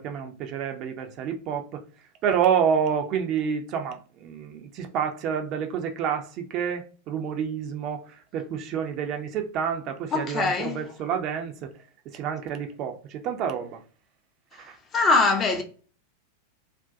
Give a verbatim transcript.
che a me non piacerebbe di per sé l'hip hop, però quindi insomma mh, si spazia dalle cose classiche, rumorismo, percussioni degli anni settanta, poi si Ok. arriva un po' verso la dance e si va anche all'hip hop, c'è tanta roba. Ah, vedi.